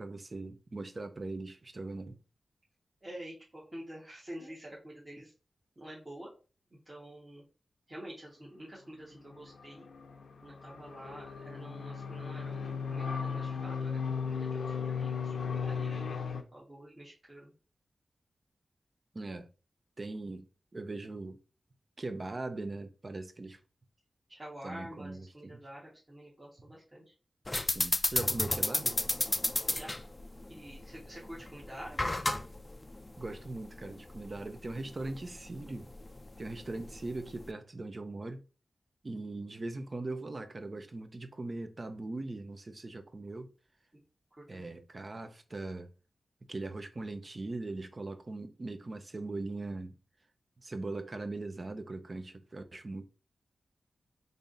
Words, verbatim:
pra você mostrar pra eles o estrogonofe. É, e tipo, a comida, sendo sincero, a comida deles não é boa. Então, realmente, as únicas comidas assim, que eu gostei quando eu tava lá eram umas que não eram comida mais de fato, era tipo comida de outros países, tipo italiano, hambúrguer mexicano. É, tem, eu vejo kebab, né? Parece que eles também Shawarma, comem essas comidas bastante. árabes também eu gosto bastante. Sim. Você já comeu kebab? Já. E você curte comida árabe? Gosto muito, cara, de comida árabe. Tem um restaurante sírio. Tem um restaurante sírio aqui perto de onde eu moro. E de vez em quando eu vou lá, cara. Eu gosto muito de comer tabule, não sei se você já comeu. Curto muito. É, kafta, aquele arroz com lentilha. Eles colocam meio que uma cebolinha, cebola caramelizada, crocante. Eu acho muito.